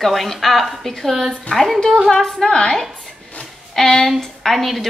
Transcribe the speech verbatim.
going up because I didn't do it last night and I need to do